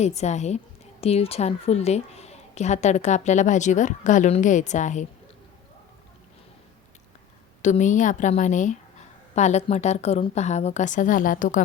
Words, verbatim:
घ्यायचं आहे. तीळ छान फुलले की हा तडका आपल्याला भाजीवर घालून घ्यायचा आहे. तुम्ही याप्रमाणे पालक मटार करून पहा व कसा झाला तो